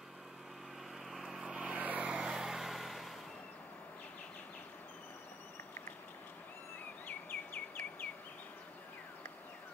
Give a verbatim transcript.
(no speech)